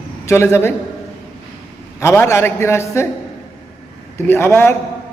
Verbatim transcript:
চলে যাবে। আবার আরেকদিন আসছে, তুমি আবার